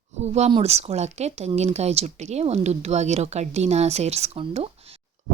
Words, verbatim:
ಹೂವು ಮುಡಿಸ್ಕೊಳ್ಳೋಕ್ಕೆ ತೆಂಗಿನಕಾಯಿ ಜುಟ್ಟಿಗೆ ಒಂದು ಉದ್ದವಾಗಿರೋ ಕಡ್ಡಿನ ಸೇರಿಸ್ಕೊಂಡು